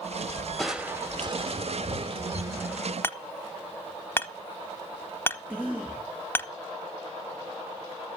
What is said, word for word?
(no speech)